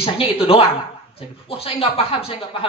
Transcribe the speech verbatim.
Bisanya itu doang. Wah, saya nggak paham, saya nggak paham.